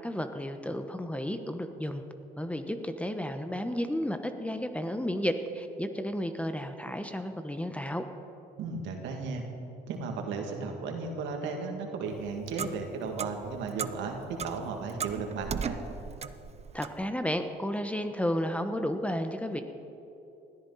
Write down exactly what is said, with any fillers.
Các vật liệu tự phân hủy cũng được dùng bởi vì giúp cho tế bào nó bám dính mà ít gây cái phản ứng miễn dịch, giúp cho cái nguy cơ đào thải so với vật liệu nhân tạo. Thật ra đó bạn, collagen thường là không có đủ bền cho cái việc